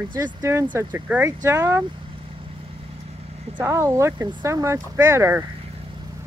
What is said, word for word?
We're just doing such a great job. It's all looking so much better.